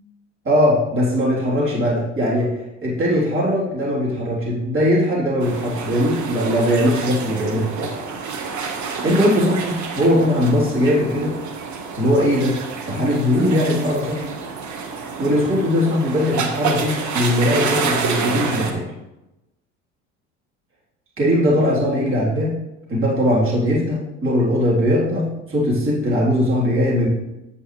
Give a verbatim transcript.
اه بس ما بيتحركش بقى ده يعني. التاني يتحرك ده ما بيتحركش، ده يضحك ده ما بيضحكش، فاهمني؟ ما, ما بيعملش نفس اللي بيعمله. المهم يا صاحبي، هو طبعا بص جامد كده، اللي هو ايه ده؟ في حالة هجوم يعني اتحرك. والسكوت ده يا صاحبي بدأ يتحرك بطريقة كده. كريم ده طلع يا صاحبي يجري على الباب. الباب طبعا مش راضي يفتح، نور الأوضة بيقطع، صوت الست العجوزة يا صاحبي جاية من